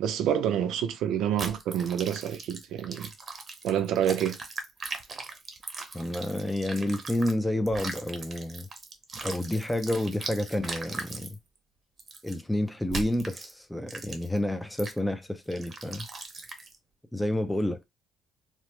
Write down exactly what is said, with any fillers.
بس برضه انا مبسوط في الجامعة اكتر من المدرسة اكيد يعني. ولا انت رأيك ايه؟ أنا يعني الاتنين زي بعض، أو أو دي حاجة ودي حاجة تانية يعني. الاتنين حلوين، بس يعني هنا إحساس وهنا إحساس تاني، فاهم؟ زي ما بقولك.